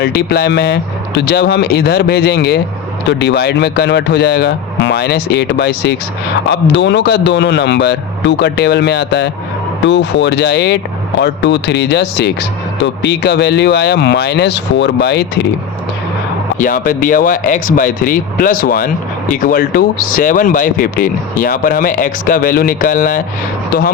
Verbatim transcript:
Multiply में है, तो जब हम इधर भेजेंगे तो डिवाइड में कन्वर्ट हो जाएगा, माइनस एट बाई सिक्स। अब दोनों का दोनों नंबर टू का टेबल में आता है, टू फोर जा एट और टू थ्री जा सिक्स, तो p का वैल्यू आया माइनस फोर बाई थ्री। यहाँ पे दिया हुआ x by three plus one equal to seven by fifteen. यहाँ पर हमें x का वैल्यू निकालना है, तो हम